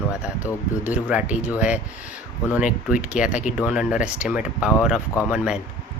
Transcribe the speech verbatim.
हुआ था। तो ध्रुव राठी जो है उन्होंने एक ट्वीट किया था कि don't under estimate power of common man.